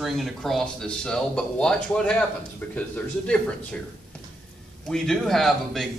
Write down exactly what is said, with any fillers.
stringing across this cell, but watch what happens because there's a difference here. We do have a big